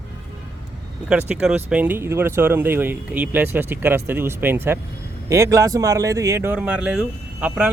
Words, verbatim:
ఇక్కడ స్టిక్కర్ ఊసిపోయింది, ఇది కూడా షోరూమ్ది, ఈ ప్లేస్లో స్టిక్కర్ వస్తుంది, ఊసిపోయింది సార్. ఏ గ్లాసు మారలేదు, ఏ డోర్ మారలేదు. అప్రాన్